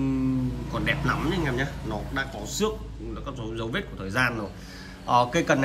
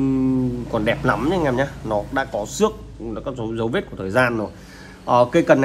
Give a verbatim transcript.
còn đẹp lắm nha anh em nhé. Nó đã có xước, đã có dấu, dấu vết của thời gian rồi. à, Cây cần